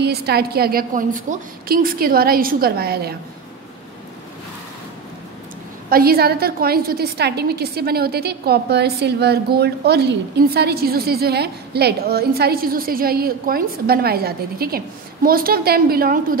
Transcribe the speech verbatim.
ये स्टार्ट किया गया कॉइन्स को किंग्स के द्वारा इशू करवाया गया। और ये ज़्यादातर कॉइन्स जो थे स्टार्टिंग में किससे बने होते थे, कॉपर, सिल्वर, गोल्ड और लीड, इन सारी चीज़ों से जो है लेड, इन सारी चीज़ों से जो है ये कॉइन्स बनवाए जाते थे। ठीक है, most of them belong to the